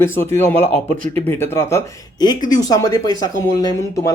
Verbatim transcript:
होती तेव्हा मला ऑपॉर्च्युनिटी भेटत राहतात. एक दिवसामध्ये पैसा कमवला नाही म्हणून तुम्हाला